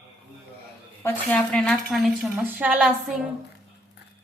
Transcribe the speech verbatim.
પછી આપણે નાખવાની છે મસાલા સિંગ.